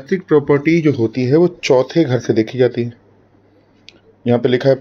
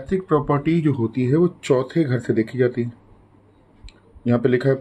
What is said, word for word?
पैतृक प्रॉपर्टी जो होती है वो चौथे घर से देखी जाती है। यहाँ पे लिखा है